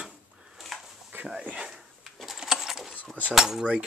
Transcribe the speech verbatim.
Okay, so let's have a rake